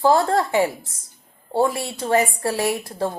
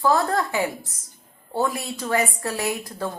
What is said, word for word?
further helps only to escalate the